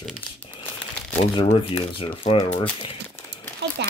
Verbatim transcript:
One's a rookie, is there a firework? Like that.